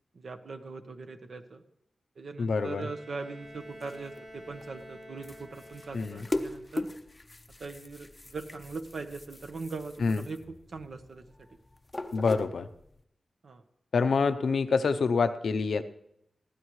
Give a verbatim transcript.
जे आपलं गवत वगैरे येतं त्याचं. त्याच्यानंतर बरोबर. अ, सोयाबीनचं कुटार जे असतं ते पण चालतं. तुरीचं कुटार पण चालतं आणि हं. त्याच्यानंतर आता जर जर चांगलंच पाहिजे असेल, तर मग गव्हाचं कुटार हं. हे खूप चांगलं असतं त्याच्यासाठी. बरोबर. हां. तर मग तुम्ही कसं सुरुवात केली यात?